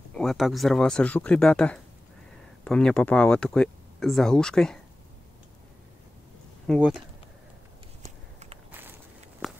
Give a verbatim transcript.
Вот так взорвался жук, ребята. По мне попало вот такой заглушкой. Вот.